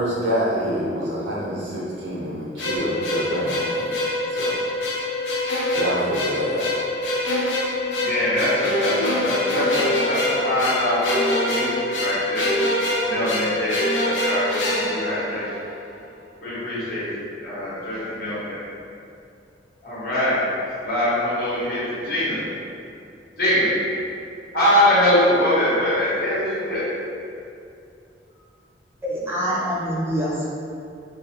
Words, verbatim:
First cat ate was one hundred sixteen kilos of that. Yeah, that's a that's a that's a that's a five dollar music right there. You know, they say that's our congratulations. We appreciate uh Justin Milton. All right, live from over here to Tina. Tina, I know what the what the hell is that? I am the yes.